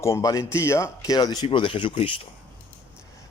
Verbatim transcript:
con valentía que era discípulo de Jesucristo.